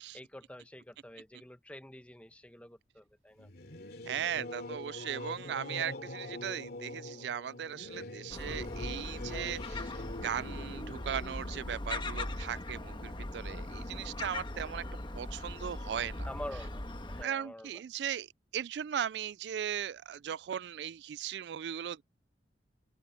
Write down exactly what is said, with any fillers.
এই করতে হবে, সেই করতে হবে। যেগুলো ট্রেন্ডি জিনিস সেগুলো করতে হবে, তাই না? হ্যাঁ, তা তো অবশ্যই এবং আমি আরেকটা জিনিস যেটা দেখেছি যে আমাদের আসলে দেশে এই যে গান ঢুকানোর যে ব্যাপারগুলো থাকে মুভির ভিতরে, এই জিনিসটা আমার তেমন একটা পছন্দ হয় না। আমারও না। হ্যাঁ, কারণ আমারও কি না। যে এর জন্য আমি এই যে আ যখন এই হিস্ট্রির মুভিগুলো